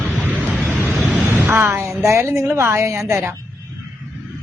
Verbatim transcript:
ആ എന്തായാലും നിങ്ങൾ വായോ, ഞാൻ തരാം.